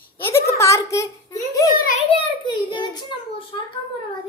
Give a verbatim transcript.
எதுக்கு பார்க்கு? ஒரு ஐடியா இருக்கு. இத வச்சு நம்ம ஒரு ஷார்ட் காம்போ